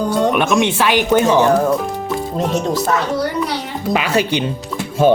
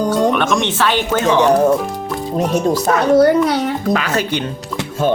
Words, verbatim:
แล้วก็มีไส้กล้วยหอมนี่ให้ดูไส้รู้ยังไงนะป๋าเคยกิน